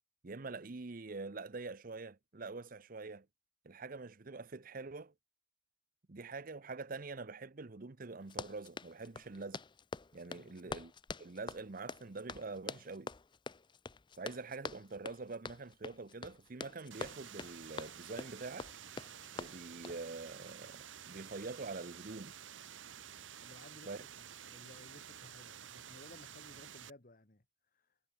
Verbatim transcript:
يا اما الاقيه لا ضيق شويه لا واسع شويه. الحاجه مش بتبقى فيت حلوه. دي حاجه، وحاجه تانية انا بحب الهدوم تبقى مطرزه، ما بحبش اللزق. يعني ال- ال- اللزق المعفن ده بيبقى وحش قوي. فعايز الحاجه تبقى مطرزه بقى بمكان خياطه وكده، ففي مكان بياخد الديزاين بتاعك وبي بيخيطه على الهدوم. طب انا عندي فاهم. نقطه، ال- النت كهرباء، بس الموضوع ده محتاج دراسه جدوى يعني.